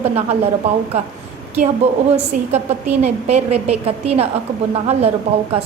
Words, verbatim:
nahalarbaw ka. Kihabuo si hikapatina berrebe katina akabo nahalarbaw ka.